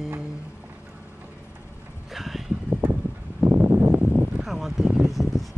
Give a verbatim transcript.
Kai. I want to take this.